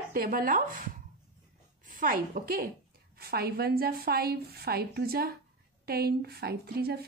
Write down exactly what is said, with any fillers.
table of five. Okay, five ones are five, five twos are ten, five threes are